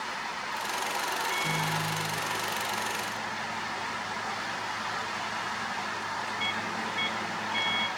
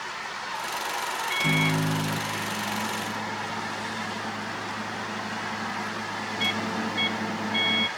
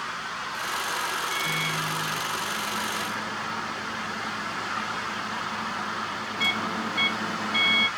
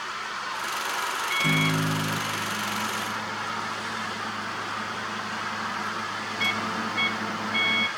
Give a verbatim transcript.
(no speech)